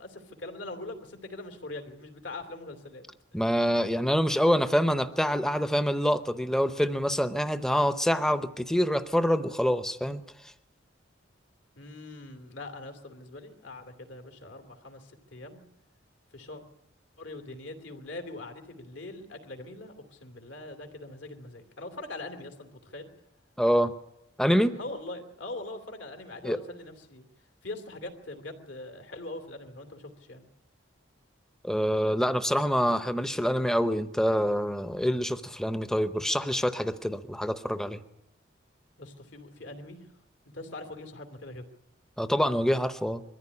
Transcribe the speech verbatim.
اسف في الكلام اللي انا هقوله لك، بس انت كده مش فورياجي، مش بتاع افلام ومسلسلات. ما يعني انا مش قوي، انا فاهم، انا بتاع القعده، فاهم اللقطه دي اللي هو الفيلم مثلا قاعد هقعد ساعه بالكتير اتفرج وخلاص، فاهم. امم لا انا يا اسطى بالنسبه لي قاعده كده يا باشا اربع خمس ست ايام في شهري ودنيتي ولابي وقعدتي بالليل، اكله جميله اقسم بالله، ده كده مزاج المزاج. انا بتفرج على انمي اصلا، انت متخيل؟ اه، انمي. اه والله اه والله بتفرج على انمي عادي، اقعد اسلي نفسي في يا اسطى حاجات بجد حلوه قوي في الانمي لو انت ما شفتش يعني. أه لا، انا بصراحه ما ماليش في الانمي قوي. انت ايه اللي شفته في الانمي؟ طيب رشح لي شويه حاجات كده ولا حاجات اتفرج عليها. يا اسطى في في انمي، انت يا اسطى عارف وجيه صاحبنا كده كده. اه طبعا، وجيه عارفه اه.